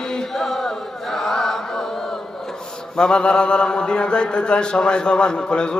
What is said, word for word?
বাবা যারা যারা মদিনা যাইতে চায় সবাই জবান করে